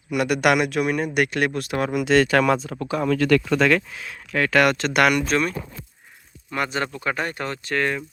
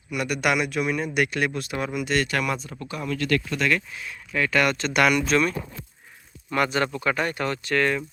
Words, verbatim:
আপনাদের ধানের জমিনে দেখলে বুঝতে পারবেন যে এটা মাজরা পোকা। আমি যদি একটু দেখাই, এটা হচ্ছে ধানের জমি, মাজরা পোকাটা এটা হচ্ছে